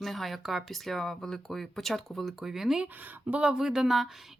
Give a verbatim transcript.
книга, яка після великої, початку Великої війни була видана.